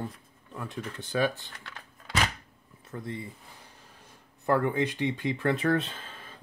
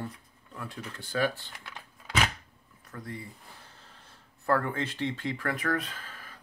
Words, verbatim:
onto the cassettes for the Fargo H D P printers.